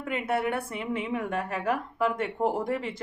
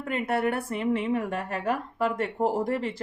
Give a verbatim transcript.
print ਆ ਜਿਹੜਾ same ਨਹੀਂ ਮਿਲਦਾ ਹੈਗਾ, ਪਰ ਦੇਖੋ ਉਹਦੇ ਵਿੱਚ